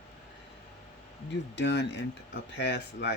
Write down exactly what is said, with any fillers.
you've done in a past life.